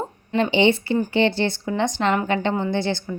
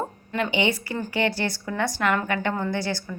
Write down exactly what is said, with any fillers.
మనం ఏ skin care చేసుకున్నా స్నానం కంటే ముందే చేసుకుంటాం